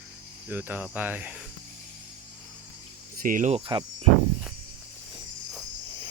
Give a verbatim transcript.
ดูต่อไปสี่ลูกครับ